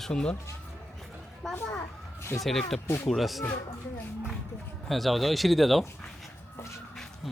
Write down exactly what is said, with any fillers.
সুন্দর। এই সাইডে একটা পুকুর আছে। হ্যাঁ যাও যাও, সিঁড়িতে যাও।